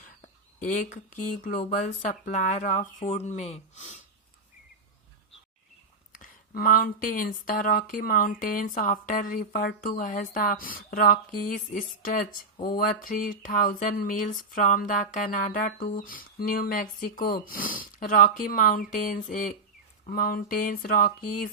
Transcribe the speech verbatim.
एक की global supplier of food में। Mountains. The Rocky Mountains, often referred to as the Rockies, stretch over three thousand miles from the Canada to New Mexico. Rocky Mountains, Mountains, Rockies